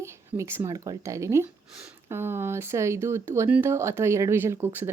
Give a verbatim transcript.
Mix ಮಾಡ್ಕೊಳ್ತಾ ಇದ್ದೀನಿ. ಸ ಇದು ಒಂದು ಅಥವಾ ಎರಡು ವಿಷಲ್ ಕೂಗಿಸಿದ್ರೆ